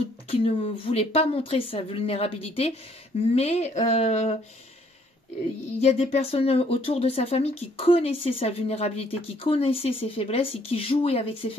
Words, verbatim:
qui ne voulait pas montrer sa vulnérabilité, mais euh, il y a des personnes autour de sa famille qui connaissaient sa vulnérabilité, qui connaissaient ses faiblesses et qui jouaient avec ses